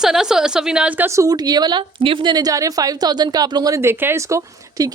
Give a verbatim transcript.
सना सफीनाज का सूट ये वाला गिफ्ट देने जा रहे हैं, फाइव थाउजेंड का, आप लोगों ने देखा है इसको, ठीक है।